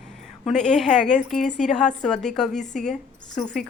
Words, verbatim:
ਹੁਣ ਇਹ ਹੈਗੇ ਕੀ ਸੀ ਰਹੱਸਵਾਦੀ ਕਵੀ ਸੀਗੇ, ਸੂਫੀ